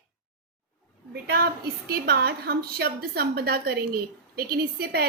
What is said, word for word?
बेटा अब इसके बाद हम शब्द संपदा करेंगे, लेकिन इससे पहले